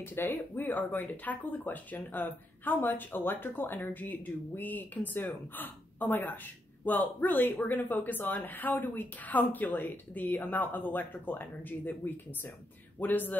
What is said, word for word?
Today, we are going to tackle the question of how much electrical energy do we consume? Oh my gosh. Well, really, we're going to focus on how do we calculate the amount of electrical energy that we consume. What is the